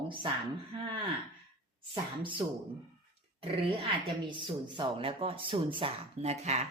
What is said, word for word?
สามห้าสามศูนย์หรืออาจจะมีศูนย์สองแล้วก็ศูนย์สามนะคะ